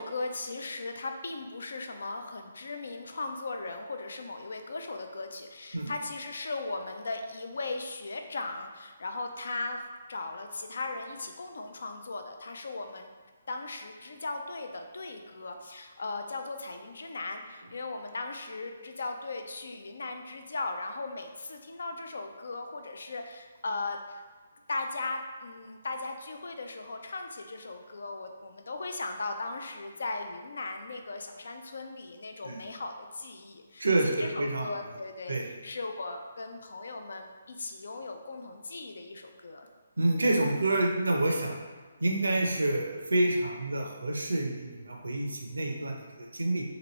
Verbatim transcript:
歌其实它并不是什么很知名创作人或者是某一位歌手的歌曲，它其实是我们的一位学长，然后他找了其他人一起共同创作的，它是我们当时支教队的队歌，呃，叫做《彩云之南》。因为我们当时支教队去云南支教，然后每次听到这首歌，或者是呃大家嗯大家聚会的时候唱起这首歌，我我们都会想到当时在云南那个小山村里那种美好的记忆。是这首歌，对对对，是我跟朋友们一起拥有共同记忆的一首歌。嗯，这首歌那我想应该是非常的合适于你们回忆起那一段的这个经历。